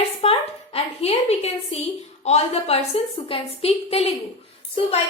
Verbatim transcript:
part, and here we can see all the persons who can speak Telugu. So by